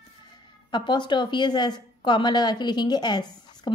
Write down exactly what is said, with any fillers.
Apostrophe S, comma लगा के लिखेंगे एस।